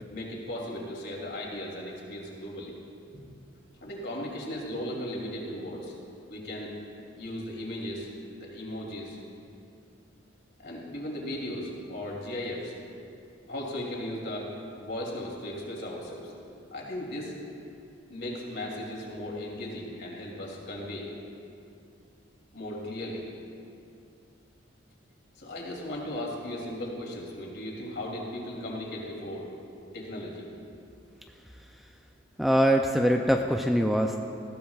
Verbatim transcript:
make it possible to share the ideas and experience globally. I think communication is no longer limited to words. We can use the images, the emojis, and even the videos or GIFs. Also, you can use the voice notes to express ourselves. I think this makes messages more engaging and help us convey more clearly. So I just want to ask you a simple question. Do you think how did people communicate before technology? Uh, it's a very tough question you asked.